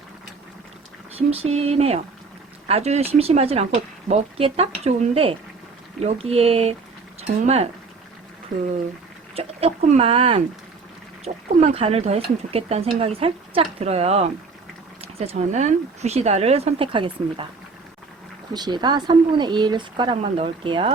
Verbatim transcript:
심심해요. 아주 심심하진 않고 먹기에 딱 좋은데 여기에 정말 그 조금만 조금만 간을 더 했으면 좋겠다는 생각이 살짝 들어요. 그래서 저는 구시다를 선택하겠습니다. 구시다 삼분의 일 숟가락만 넣을게요.